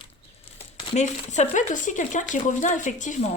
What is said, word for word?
Mais ça peut être aussi quelqu'un qui revient effectivement.